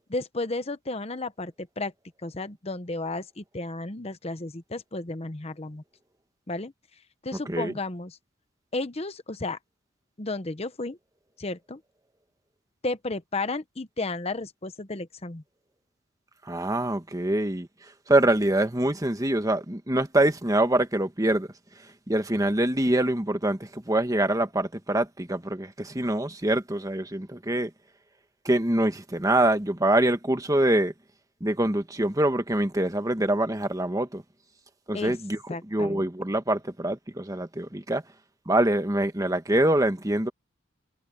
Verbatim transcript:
Después de eso te van a la parte práctica, o sea, donde vas y te dan las clasecitas pues de manejar la moto, ¿vale? Entonces Ok, supongamos, ellos, o sea, donde yo fui, ¿cierto? Te preparan y te dan las respuestas del examen. ah, ok. O sea, en realidad es muy sencillo, o sea, no está diseñado para que lo pierdas. Y al final del día lo importante es que puedas llegar a la parte práctica, porque es que si no, cierto, o sea, yo siento que, que no hiciste nada. Yo pagaría el curso de, de conducción, pero porque me interesa aprender a manejar la moto. Entonces yo, yo voy Exactamente. por la parte práctica, o sea, la teórica, vale, me, me la quedo, la entiendo